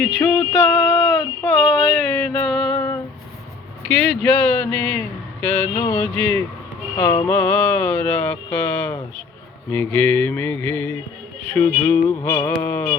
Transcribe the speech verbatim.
কিছু তার পায় না, কে জানে কেন যে আমার আকাশ মেঘে মেঘে শুধু ভয়।